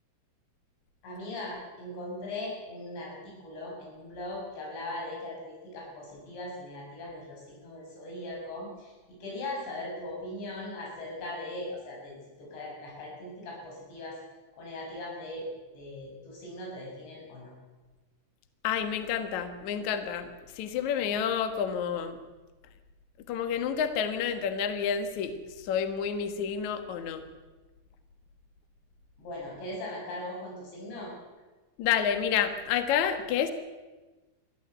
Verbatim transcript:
Amiga, encontré un artículo en un blog que hablaba de características positivas y negativas de los signos del zodíaco y quería saber tu opinión acerca de, o sea, de si tu carac- las características positivas o negativas de, de tu signo te definen o no. Ay, me encanta, me encanta. Sí, siempre me dio como, como que nunca termino de entender bien si soy muy mi signo o no. Bueno, ¿querés arrancar vos con tu signo? Dale, mira, acá que es